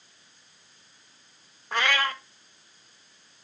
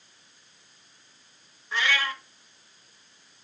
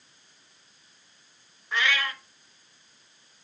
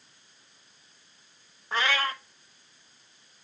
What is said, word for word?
(no speech)